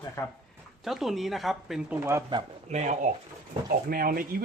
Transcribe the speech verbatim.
นะครับเจ้าตัวนี้นะครับเป็นตัวแบบแนวออกออกแนวในอี